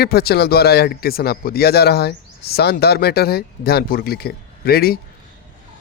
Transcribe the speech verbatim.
First channel द्वारा यह dictation आपको दिया जा रहा है। शानदार मैटर है, ध्यानपूर्वक लिखें। रेडी।